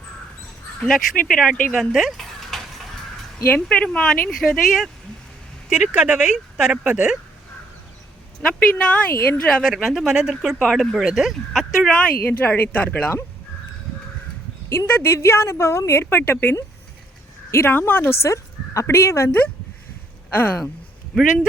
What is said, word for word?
லக்ஷ்மி பிராட்டி வந்து எம்பெருமானின் ஹிருதய திருக்கதவை திறப்பது. நப்பினாய் என்று அவர் வந்து மனதிற்குள் பாடும் பொழுது அத்துழாய் என்று அழைத்தார்களாம். இந்த திவ்யானுபவம் ஏற்பட்ட பின் இராமானுசர் அப்படியே வந்து விழுந்து